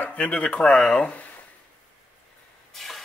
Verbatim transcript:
into the cryo.